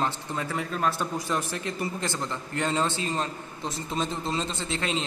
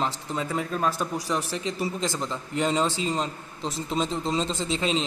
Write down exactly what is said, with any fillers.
Mask, तो mathematical mask पूछता है उससे कि तुमको कैसे पता, you have never seen one, तो उसने तुम्हें तो तुमने तो उसे देखा ही नहीं है।